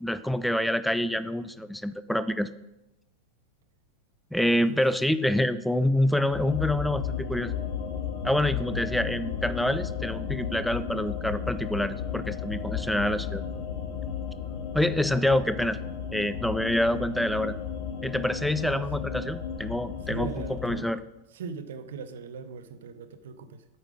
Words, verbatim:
No es como que vaya a la calle y llame uno, sino que siempre es por aplicación. Eh, pero sí, fue un, un fenómeno, un fenómeno bastante curioso. Ah, bueno, y como te decía, en carnavales tenemos pico y placa para los carros particulares, porque está muy congestionada la ciudad. Oye, eh, Santiago, qué pena. Eh, no me había dado cuenta de la hora. Eh, ¿te parece si hablamos en otra ocasión? Tengo, tengo un compromiso ahora. Sí, yo tengo que ir a hacer el almuerzo, entonces no te preocupes.